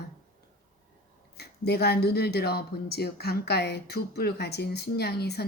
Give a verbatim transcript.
내가 눈을 들어 본즉 강가에 두 뿔 가진 순양이 선